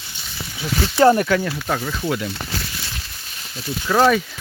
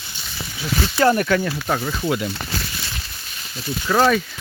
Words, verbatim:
Підтягне, звісно, так, виходимо. Тут край,